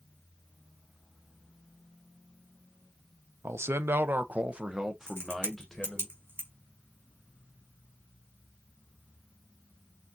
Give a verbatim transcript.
I'll send out our call for help from nine to ten in